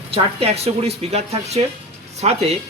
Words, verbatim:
চারটে একশো কুড়ি স্পিকার থাকছে, সাথে